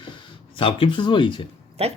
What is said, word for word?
Całkiem przyzwoicie. Tak?